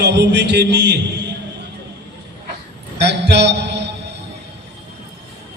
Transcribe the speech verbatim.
নবমীকে নিয়ে একটা